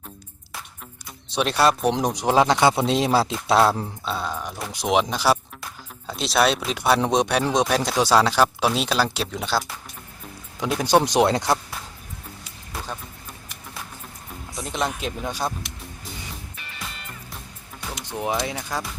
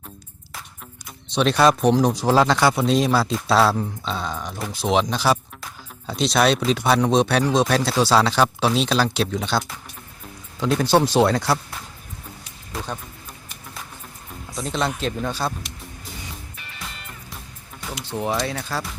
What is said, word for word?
สวัสดีครับผมหนุ่มสุวรัตน์นะครับวันนี้มาติดตามลงสวนนะครับที่ใช้ผลิตภัณฑ์เวอร์แพนเวอร์แพนคาโตซานนะครับตอนนี้กำลังเก็บอยู่นะครับตัวนี้เป็นส้มสวยนะครับดูครับตอนนี้กำลังเก็บอยู่นะครับส้มสวยนะครับ